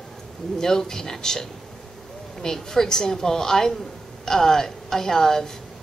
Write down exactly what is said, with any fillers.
no connection. I mean, for example, I'm uh, I have